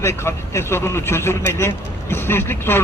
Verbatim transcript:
ve kalite sorunu çözülmeli, işsizlik sorunu